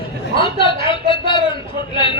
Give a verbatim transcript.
आमचा गाव गद्दार फुटला